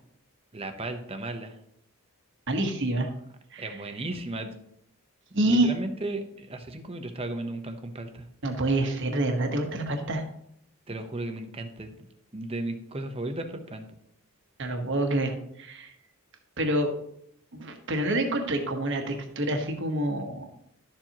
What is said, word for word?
La palta mala. Malísima. Es buenísima. Y Literalmente, hace cinco minutos estaba comiendo un pan con palta. no puede ser, ¿de verdad te gusta la palta? Te lo juro que me encanta. De mis cosas favoritas fue el pan. No lo puedo creer. Pero, pero no le encontré como una textura así como.